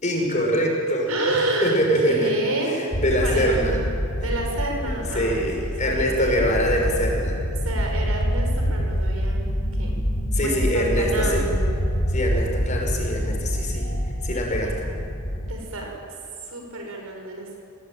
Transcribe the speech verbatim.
Incorrecto. ¿Qué? De la Serna. ¿De la Serna? Sí, Ernesto Guevara de la Serna. O sea, era Ernesto Fernando Villar. ¿Qué? Sí, sí, Ernesto, no. sí. Sí, Ernesto, claro, sí, Ernesto, sí, sí. Sí la pegaste.